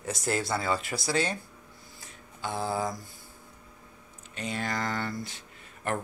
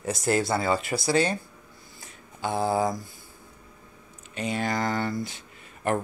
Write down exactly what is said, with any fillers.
It saves on electricity. Um, and a